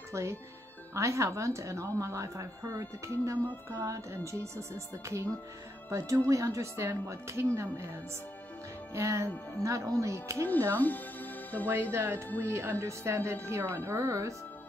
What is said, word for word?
I haven't, and all my life I've heard the kingdom of God and Jesus is the king, but do we understand what kingdom is? And not only kingdom, the way that we understand it here on earth,